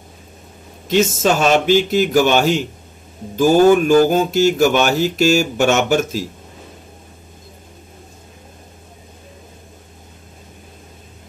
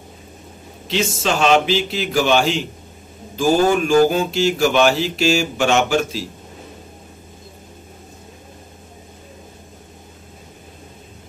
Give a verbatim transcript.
किस सहाबी की गवाही दो लोगों की गवाही के बराबर थी?